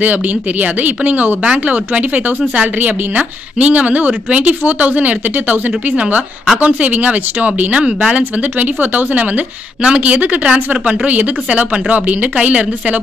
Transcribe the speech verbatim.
அப்படின்னு தெரியாது. இப்போ நீங்க ஒரு பேங்க்ல ஒரு டுவெண்ட்டி ஃபைவ் தௌசண்ட் சேலரி அப்படின்னா நீங்க வந்து ஒரு டுவெண்ட்டி ஃபோர் தௌசண்ட் எடுத்துட்டு தௌசண்ட் ருபீஸ் நம்ம அக்கௌண்ட் சேவிங்கா வச்சிட்டோம் அப்படின்னா பேலன்ஸ் வந்து டுவெண்ட்டி ஃபோர் தௌசண்ட் வந்து நமக்கு எதுக்கு டிரான்ஸ்ஃபர் பண்றோம் எதுக்கு செலவு பண்றோம் அப்படின்னு கையில இருந்து செலவு